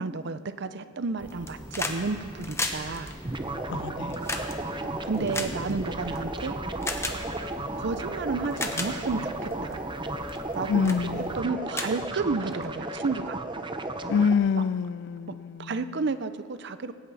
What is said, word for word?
너가 여태까지 했던 말이랑 맞지 않는 부분이 있다. 어, 네. 근데 나는 너가 나한테 거짓말은 하지 않았으면 좋겠다. 라고 했더니 발끈하더라고 친구가. 막, 막 음. 발끈해가지고 자기를